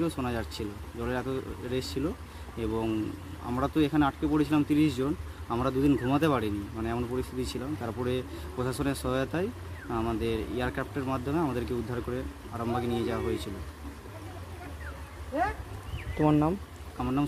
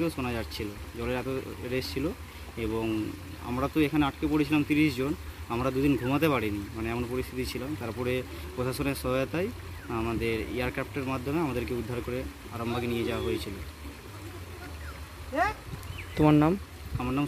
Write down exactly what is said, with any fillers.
শোনা যাচ্ছিল, জলের এত রেস ছিল। এবং আমরা তো এখানে আটকে পড়েছিলাম তিরিশ জন, আমরা দুদিন ঘুমাতে পারিনি, মানে এমন পরিস্থিতি ছিল। তারপরে প্রশাসনের সহায়তায় আমাদের এয়ারক্রাফটের মাধ্যমে আমাদেরকে উদ্ধার করে আরামবাগে নিয়ে যাওয়া হয়েছিল। তোমার নাম? আমার নাম